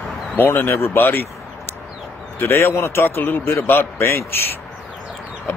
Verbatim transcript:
Morning, everybody. Today I want to talk a little bit about bench.